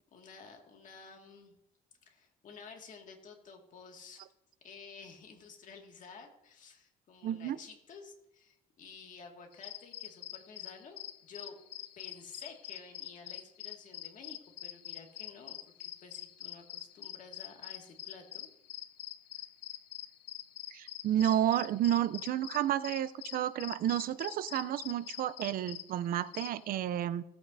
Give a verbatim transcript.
una, una, mm, una versión de totopos eh, industrializada, como Ujú. nachitos y aguacate y queso parmesano. Yo pensé que venía la inspiración de México, pero mira que no, porque pues si tú no acostumbras a, a ese plato, No, no, yo no jamás había escuchado crema. Nosotros usamos mucho el tomate, em,